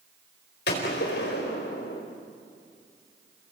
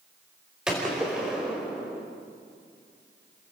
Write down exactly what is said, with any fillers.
(no speech)